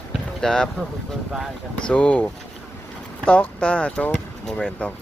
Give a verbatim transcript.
จับสู้ตอกตาโตโมเมนต์ตอก